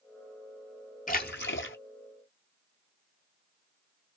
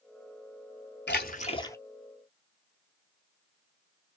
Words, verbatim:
(no speech)